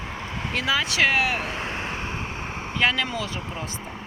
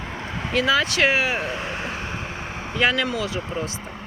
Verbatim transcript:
Іначе я не можу просто.